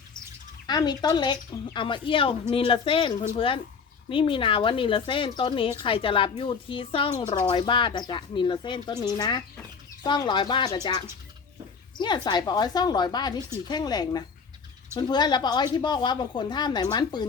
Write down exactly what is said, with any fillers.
อ่ะมีต้นเล็กเอามาเอี้ยวนีลาเส้นเพื่อนๆนี่มีนาว่านีลาเส้นต้นนี้ใครจะรับอยู่ที่สองร้อยบาทอะจ๊ะนีลาเส้นต้นนี้นะสองร้อยบาทอะจ๊ะเนี่ยใส่ปลาอ้อยสองร้อยบาทนี่ถือแข็งแรงนะเพื่อนๆแล้วปลาอ้อยที่บอกว่าบางคนท่ามไหนมันปืน